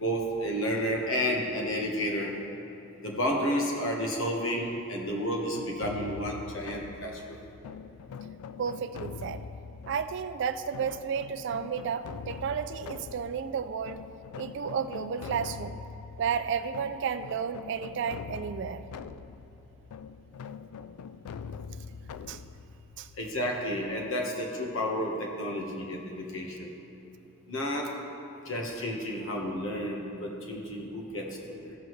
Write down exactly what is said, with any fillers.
both a learner and an educator. The boundaries are dissolving and the world is becoming one giant classroom. Perfectly said. I think that's the best way to sum it up. Technology is turning the world into a global classroom where everyone can learn anytime, anywhere. Exactly, and that's the true power of technology and education. Not just changing how we learn, but changing who gets to learn.